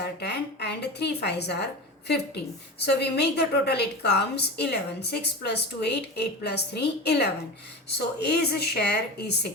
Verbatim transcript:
are ten and three fives are fifteen. So we make the total, it comes eleven. six plus two, eight. eight plus three, eleven. So A's share is six.